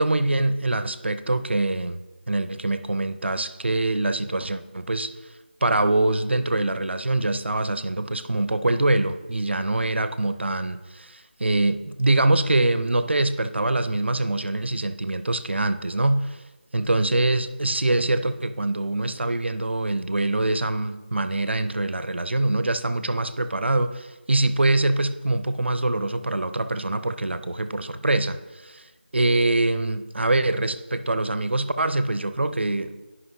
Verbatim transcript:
muy bien el aspecto que, en el que me comentas que la situación, pues, para vos dentro de la relación ya estabas haciendo, pues, como un poco el duelo y ya no era como tan, eh, digamos que no te despertaba las mismas emociones y sentimientos que antes, ¿no? Entonces, sí es cierto que cuando uno está viviendo el duelo de esa m- manera dentro de la relación, uno ya está mucho más preparado y sí puede ser pues como un poco más doloroso para la otra persona porque la coge por sorpresa. Eh, a ver, respecto a los amigos, parce, pues yo creo que